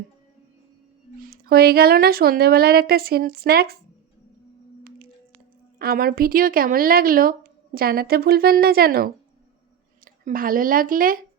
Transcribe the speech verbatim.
হয়ে গেল না সন্ধ্যেবেলার একটা স্ন্যাক্স। আমার ভিডিও কেমন লাগলো জানাতে ভুলবেন না যেন। ভালো লাগলে